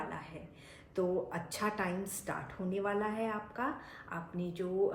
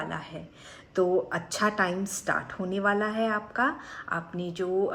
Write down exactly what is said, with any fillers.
वाला है। तो अच्छा टाइम स्टार्ट होने वाला है आपका। आपने जो